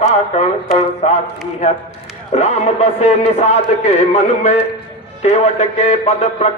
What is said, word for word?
कण कण साक्षी है। राम बसे निषाद के मन में, केवट के पद